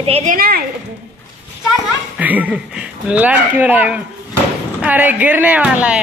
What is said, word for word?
दे देना। चल लड़ क्यों रहे हो? अरे गिरने वाला है।